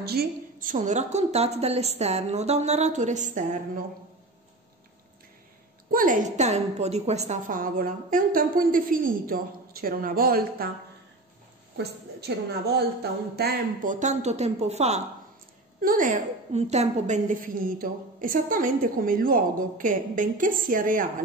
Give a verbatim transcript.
sono raccontati dall'esterno, da un narratore esterno. Qual è il tempo di questa favola? È un tempo indefinito. C'era una volta, c'era una volta, un tempo, tanto tempo fa. Non è un tempo ben definito, esattamente come il luogo che, benché sia reale,